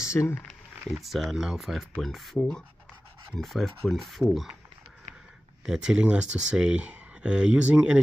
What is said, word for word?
It's uh, now five point four. In five point four, they're telling us to say uh, using energy